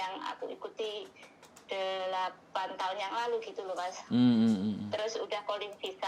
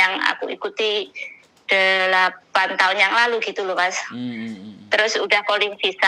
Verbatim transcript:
yang aku ikuti delapan tahun yang lalu gitu loh Mas. Hmm. Terus udah calling visa